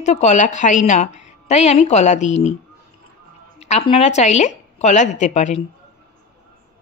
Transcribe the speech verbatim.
তো কলা খাই না, তাই আমি কলা দিইনি। আপনারা চাইলে কলা দিতে পারেন।